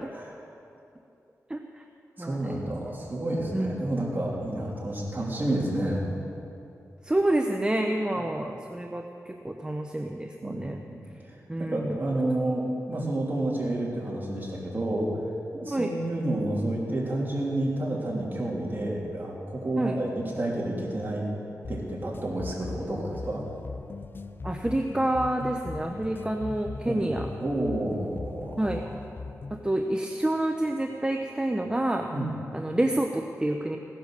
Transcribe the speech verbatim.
そうなんだ、すごいですね。でもなんかいいな、楽し楽しみですね。そうですね、今はそれが結構楽しみですかね。うん。うなんか、あん。の、ま、そのお友達がいるっていう話でしたけど、はい。そういうのを除いて、単純にただ単に興味で、あ、ここはい。が行きたいけど行けてないって言ってパッと思いつくとこどこですか？アフリカですね。アフリカのケニア。おはい。お。あと一生のうちに絶対行きたいのが、うん。あの、レソトっていう国